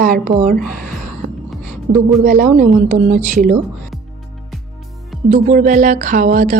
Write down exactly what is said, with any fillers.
তারপর দুপুরবেলাও নেমন্তন্ন ছিল। দুপুরবেলা খাওয়া দাওয়া